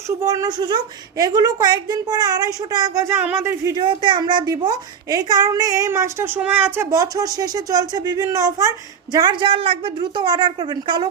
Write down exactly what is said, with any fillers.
সুবর্ণ সুযোগ। এগুলো কয়েকদিন পরে আড়াইশো টাকা গজা আমাদের ভিডিওতে আমরা দিব। এই কারণে এই মাসটার সময় আছে, বছর শেষে চলছে বিভিন্ন অফার। যার যার লাগবে দ্রুত অর্ডার করবেন। কালো